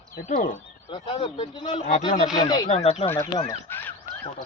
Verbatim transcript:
ఎటు అట్లా ఉండు అట్లా ఉండు అట్లా ఉండు అట్లా ఉండు అట్లా ఉండు